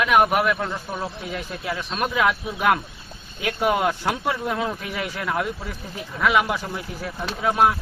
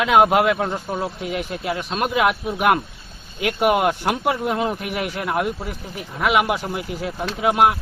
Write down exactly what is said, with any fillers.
ના અભાવે પણ રસ્તો લોક થઈ જાય છે ત્યારે સમગ્ર આજપુર ગામ એક સંપર્ક વિહોણું થઈ જાય છે અને આવી પરિસ્થિતિ ઘણા લાંબા સમયથી છે. તંત્રમાં